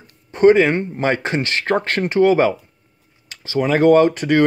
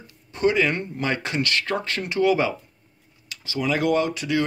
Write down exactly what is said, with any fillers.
put in my construction tool belt. So when I go out to do